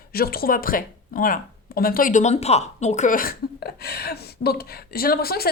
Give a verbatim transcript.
je retrouve après. Voilà. En même temps, ils ne demandent pas. Donc, euh... donc j'ai l'impression que ça